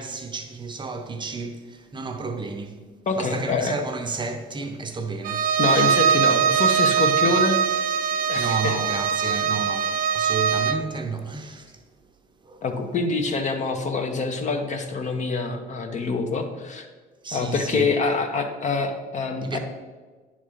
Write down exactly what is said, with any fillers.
cicli esotici, non ho problemi. Ok. Basta che non mi servono insetti e sto bene. No, insetti no. Forse scorpione? No, no, grazie. No, no, assolutamente no. Ecco, quindi ci andiamo a focalizzare sulla gastronomia uh, del luogo, uh, sì, perché sì. A, a, a, a, Mi piace.